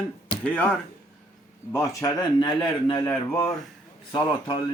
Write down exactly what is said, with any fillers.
Hıyar, bahçede neler neler var. Salatalık.